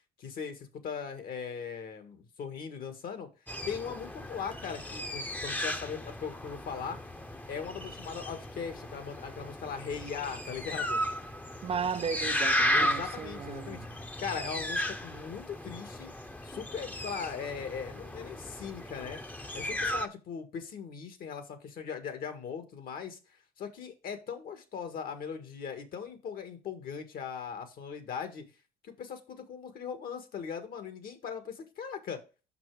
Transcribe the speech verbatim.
que você escuta é, sorrindo e dançando. Tem uma muito popular, cara, que quando você vai saber o que eu vou falar, é uma das chamadas Outcast, aquela música lá, Hey Ya, tá ligado? My baby, exatamente, exatamente. Cara, é uma música muito triste, super, sei lá, é, é, é cínica, né? É super, sei lá, tipo, pessimista em relação à questão de, de, de amor e tudo mais. Só que é tão gostosa a melodia e tão empolga, empolgante a, a sonoridade que o pessoal escuta como música de romance, tá ligado, mano? E ninguém para pra pensar que, caraca,